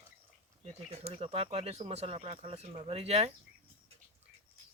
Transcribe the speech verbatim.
જેથી કે થોડીક પાકવા દેશું, મસાલો આપણે આખા લસણમાં ભરી જાય।